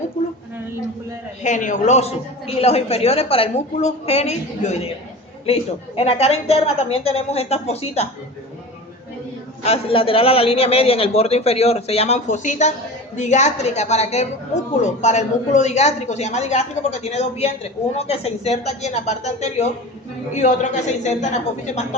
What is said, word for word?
músculo genioglossus y los inferiores para el músculo genioideo. Listo. En la cara interna también tenemos estas fositas lateral a la línea media en el borde inferior, se llaman fositas digástricas. ¿Para qué músculo? Para el músculo digástrico. Se llama digástrico porque tiene dos vientres, uno que se inserta aquí en la parte anterior y otro que se inserta en la apófisis más